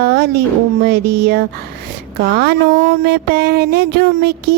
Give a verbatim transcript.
वाली उमरिया, कानों में पहने झुमकी